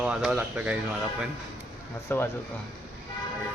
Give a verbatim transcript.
वाजवावं लागतं काही मला पण मस्त वाजवतो.